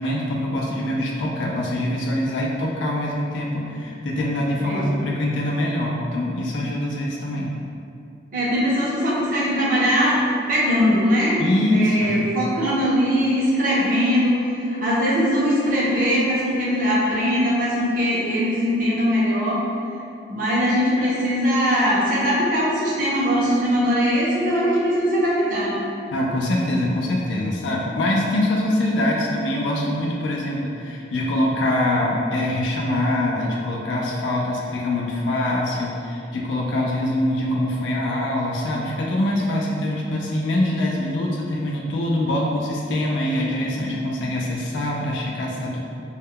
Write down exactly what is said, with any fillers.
Então eu gosto de meio que tocar, eu gosto de visualizar e tocar ao mesmo tempo determinada informação Sim. para que eu entenda melhor. Então isso ajuda às vezes também. É, tem pessoas que só conseguem trabalhar pegando, né, Isso. eh, focando ali, escrevendo. Às vezes o escrever faz com que ele aprenda, faz com que eles entendam melhor, mas a gente precisa se adaptar ao sistema agora, o sistema agora é esse, então a gente precisa se adaptar. Ah, com certeza, com certeza, sabe. Mas tem suas facilidades também, eu gosto muito, por exemplo, de colocar, eh, chamada, de colocar as faltas que fica muito fácil, de colocar os resumos de como foi a aula, sabe, fica tudo mais fácil, então, tipo assim, menos de dez minutos eu termino tudo, boto no sistema e a direção já consegue acessar para checar se tá tudo